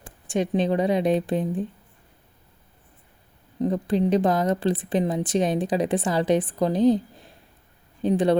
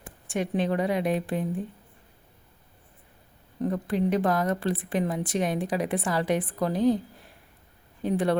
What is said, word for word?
చట్నీ కూడా రెడీ అయిపోయింది. ఇంకా పిండి బాగా పులిసిపోయింది, మంచిగా అయింది. ఇక్కడైతే సాల్ట్ వేసుకొని ఇందులో